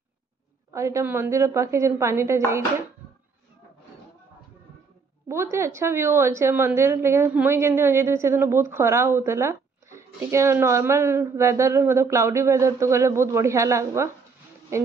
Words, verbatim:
और इटा मंदिर पाखे जेन पानीटा जाइए बहुत ही अच्छा व्यू अच्छे मंदिर। लेकिन मुई जेन दिन से दिन बहुत खरा होता टी नॉर्मल वेदर मतलब क्लाउडी वेदर तो गले बहुत बढ़िया लगवा।